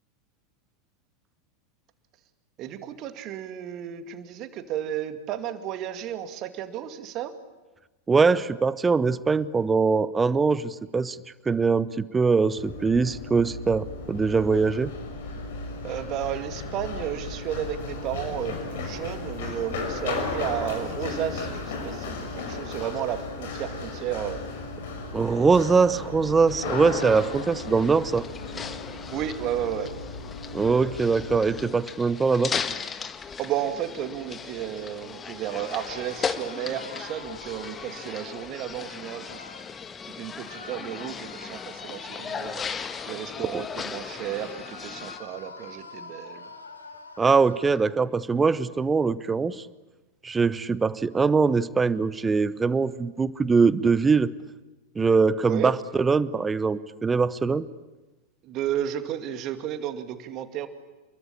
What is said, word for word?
Et du coup, toi, tu, tu me disais que tu avais pas mal voyagé en sac à dos, c'est ça? Ouais, je suis parti en Espagne pendant un an. Je sais pas si tu connais un petit peu euh, ce pays, si toi aussi t'as as déjà voyagé. Euh, bah, l'Espagne, euh, j'y suis allé avec mes parents euh, plus jeunes, mais euh, on s'est arrêté à Rosas. Je sais pas si ça te dit quelque chose, c'est vraiment à la frontière frontière. euh. Rosas, Rosas. Ouais, c'est à la frontière, c'est dans le nord, ça. Oui, ouais, ouais, ouais. Ok, d'accord. Et t'es parti combien de temps là-bas? Oh, bah, en fait, euh, nous, on était, euh, on était vers euh, Argelès-sur-Mer, tout ça, donc euh, on y passait la journée là-bas en général. C'était une petite heure de route, donc on passait la journée. Les restaurants étaient moins chers, tout était sympa, la plage était belle. Ah, ok, d'accord. Parce que moi, justement, en l'occurrence, j'ai- je suis parti un an en Espagne, donc j'ai vraiment vu beaucoup de, de villes, je- comme Ouais. Barcelone, par exemple. Tu connais Barcelone? De, je connais, je connais dans des documentaires